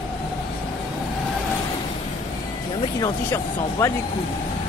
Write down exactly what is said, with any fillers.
Il y en a qui l'anti-shirt, ils s'en bat les couilles.